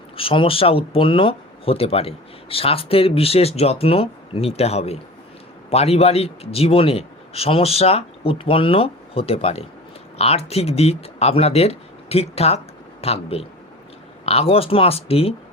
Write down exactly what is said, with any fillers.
সমস্যা উৎপন্ন হতে পারে। স্বাস্থ্যের বিশেষ যত্ন নিতে হবে। পারিবারিক জীবনে সমস্যা উৎপন্ন হতে পারে। আর্থিক দিক আপনাদের ঠিকঠাক থাকবে। আগস্ট মাসটি